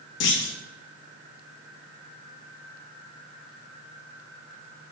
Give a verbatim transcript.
(no speech)